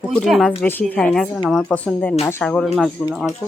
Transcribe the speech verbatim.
পুকুরের মাছ বেশি খাই না, কারণ আমার পছন্দের না। সাগরের মাছগুলো আমার খুব